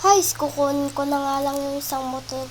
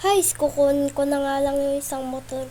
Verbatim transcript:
Guys, kukunin ko na nga lang yung isang motor